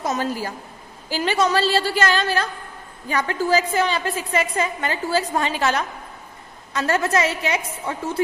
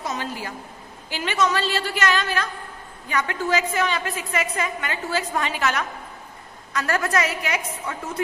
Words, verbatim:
common लिया, इनमें common लिया तो क्या आया मेरा, यहाँ पे टू एक्स है और यहाँ पे सिक्स एक्स है, मैंने टू एक्स बाहर निकाला, अंदर बचा एक एक्स और टू थ्री